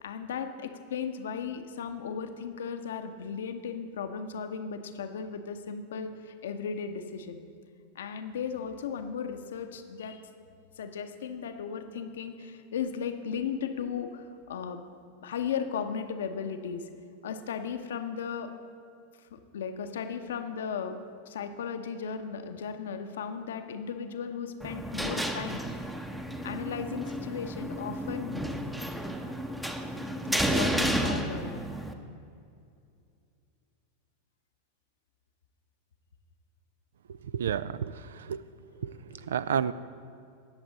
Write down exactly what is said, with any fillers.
And that explains why some overthinkers are brilliant in problem solving but struggle with the simple everyday decision. And there's also one more research that's suggesting that overthinking is like linked to uh, higher cognitive abilities. A study from the like a study from the psychology journal, journal found that individuals who spend more time analyzing situation often Yeah, A- and